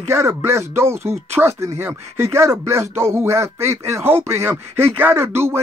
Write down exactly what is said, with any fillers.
He got to bless those who trust in him. He got to bless those who have faith and hope in him. He got to do what